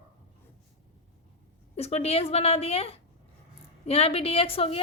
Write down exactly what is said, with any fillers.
इसको D x बना दिए, यहाँ भी डी एक्स हो गया।